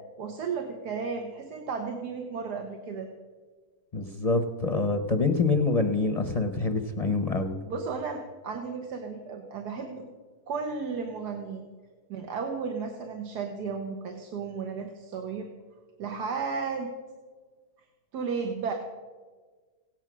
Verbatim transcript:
واصل لك الكلام، تحس ان انت عديت بيه مية مرة قبل كده. بالظبط. اه طب انت مين المغنيين اصلا اللي بتحبي تسمعيهم قوي؟ بص، انا عندي ميكس غريب قوي، انا بحب كل المغنيين، من اول مثلا شادية وام كلثوم ونجاة الصغير لحد توليد بقى.